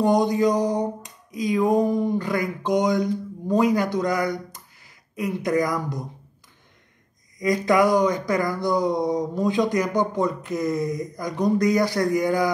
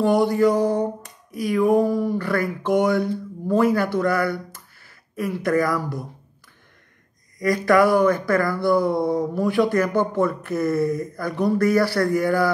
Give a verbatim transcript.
odio y un rencor muy natural entre ambos. He estado esperando mucho tiempo porque algún día se diera